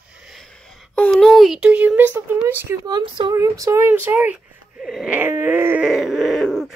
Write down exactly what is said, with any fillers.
Oh no, you do you messed up the rescue. I'm sorry, I'm sorry, I'm sorry.